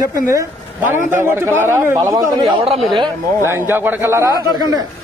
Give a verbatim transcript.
చెప్పింది బలవంతం ఎవడరా మీరు ఇంకా కొడకల్లారా